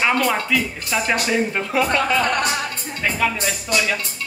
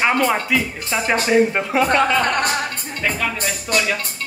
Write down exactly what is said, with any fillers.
amo a ti, estate atento. Te cambio la historia.